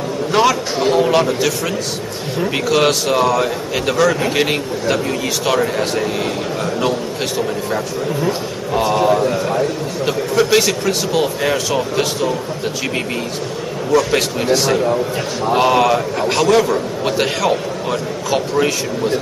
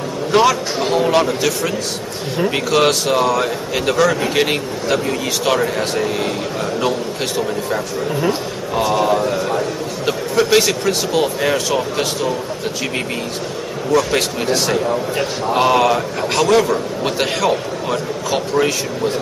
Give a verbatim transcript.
Not a whole lot of difference, mm-hmm. because uh, in the very beginning, W E started as a uh, known pistol manufacturer. Mm-hmm. uh, the pr basic principle of airsoft pistol, the G B Bs, work basically the same. Uh, however, with the help and cooperation with